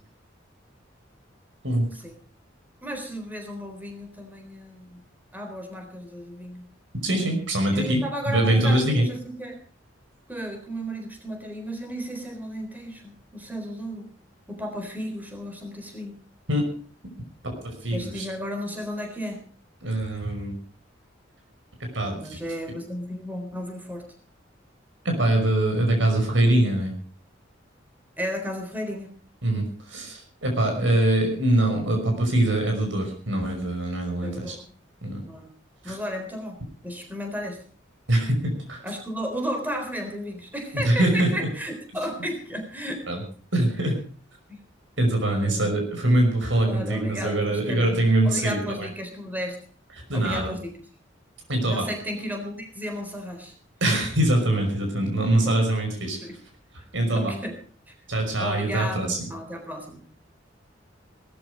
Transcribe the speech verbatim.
Hum. sim. Mas se bebes um bom vinho, também eh, há boas marcas de de vinho. Sim, sim, principalmente Eu aqui. estava agora a Bebem pensar todas de sítios aqui. assim que, é- que, que o meu marido costuma ter aí, mas eu nem sei se é do Alentejo, o se é do Douro, o Papa Figos, eu gosto muito desse vinho. Hum. Papa Este diga Figos. agora não sei de onde é que é, Hum. Epá, mas fi- é fi- bastante vinho bom, é um vinho forte. epá, é da, é da Casa Ferreirinha, não é? É da Casa Ferreirinha. Uhum. Epá, eh, não, a Papa Figos é é do Douro, não é de, não é do É do Alentejo. Douro. Não. Não é? Mas olha, é muito bom. Deixa eu experimentar este. Acho que o Douro, o Douro está à frente em vinhos. Estou a brincar. Pronto. Então, vá, nisso, olha, foi muito bom falar Olha, contigo, mas obrigada agora, pelas agora tenho mesmo de Obrigado sair, tá pelas bem? dicas que me deste. De Obrigado pelas nada. dicas. Então, Já sei vá. que tenho que ir ao Bolditos e a Monserrat. Exatamente, exatamente. Não, não sabes, é muito fixe. Então, vá. Ok. Tchau, tchau, e até à Obrigada. próxima. Até à próxima.